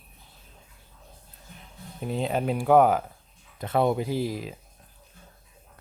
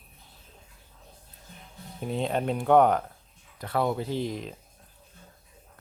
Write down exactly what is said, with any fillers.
ทีนี้แอดมินก็จะเข้าไปที่